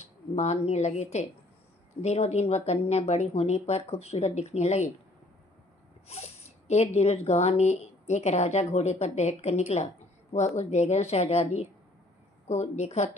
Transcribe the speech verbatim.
मांगने लगे थे। दिनों दिन वह कन्या बड़ी होने पर खूबसूरत दिखने लगी। एक दिन उस गांव में एक राजा घोड़े पर बैठकर निकला। वह उस बेगम शहजादी को देखा